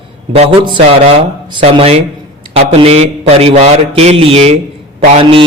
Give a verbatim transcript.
बहुत सारा समय अपने परिवार के लिए पानी